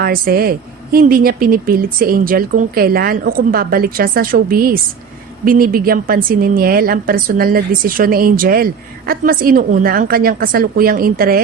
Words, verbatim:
Arce, hindi niya pinipilit si Angel kung kailan o kung babalik siya sa showbiz. Binibigyang pansin ni Niel ang personal na desisyon ni Angel at mas inuuna ang kanyang kasalukuyang interes.